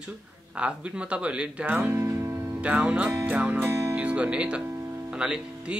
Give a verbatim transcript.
छु हाफ बिटमा तपाईहरुले down down up down up use गर्ने है त। भन्नाले ती